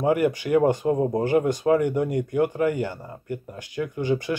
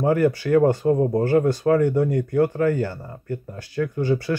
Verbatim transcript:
Maria przyjęła Słowo Boże, wysłali do niej Piotra i Jana, piętnaście, którzy przyszli